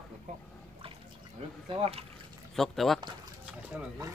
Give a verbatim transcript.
Sok tewak.